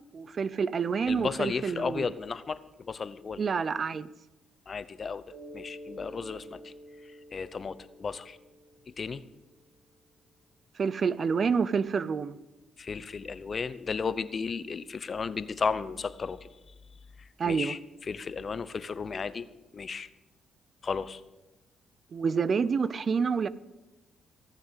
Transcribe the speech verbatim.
وفلفل الوان البصل يفرق وفلفل ابيض من احمر؟ البصل اللي هو لا لا عادي. عادي ده او ده، ماشي. يبقى رز بسمتي، آه، طماطم، بصل، ايه تاني؟ فلفل الوان وفلفل روم. فلفل الوان ده اللي هو بيدي ايه؟ الفلفل الالوان بيدي طعم مسكر وكده. ايوه. ماشي، فلفل الوان وفلفل رومي عادي، ماشي خلاص. وزبادي وطحينه ولا